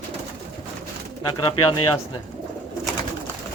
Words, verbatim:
Na krapiany jasny.